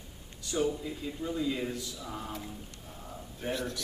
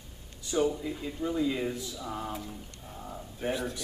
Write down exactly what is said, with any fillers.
So it, it really is um, uh, better to